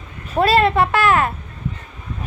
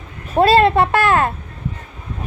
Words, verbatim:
পড়ে যাবে পাপা।